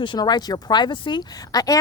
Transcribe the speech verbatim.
constitutional right to your privacy, uh, and